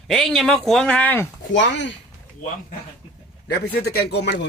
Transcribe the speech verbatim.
เอ็งอย่ามาขวางทางขวางขวางทางเดี๋ยวไปซื้อตะแกรงกลมมันผม